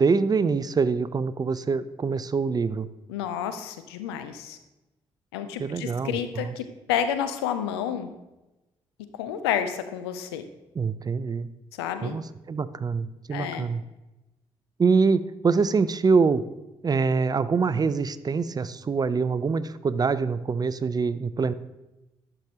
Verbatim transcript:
Desde o início ali, quando que você começou o livro? Nossa, demais. É um Que tipo de legal, escrita que nossa. pega na sua mão e conversa com você. Entendi. Sabe? Nossa, que bacana, que bacana. É. E você sentiu, eh, alguma resistência sua ali, alguma dificuldade no começo de implemen